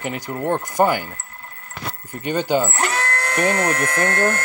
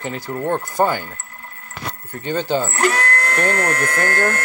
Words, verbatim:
and it will work fine. If you give it a spin with your finger,